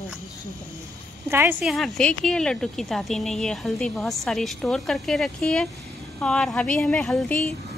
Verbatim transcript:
guys यहाँ देखिए लड्डू की दादी ने ये हल्दी बहुत सारी स्टोर करके रखी है और अभी हमें हल्दी